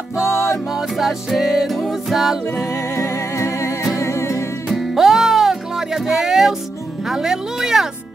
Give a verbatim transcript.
formosa Jerusalém. Oh, glória a Deus, aleluias!